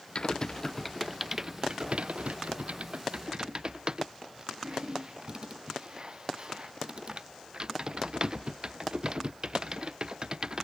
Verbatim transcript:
(no speech)